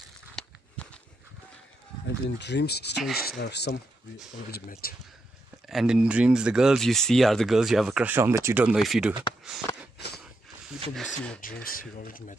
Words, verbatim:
And in dreams, strange are some we already met. And in dreams, the girls you see are the girls you have a crush on, but you don't know if you do. People you see in your dreams, you already met.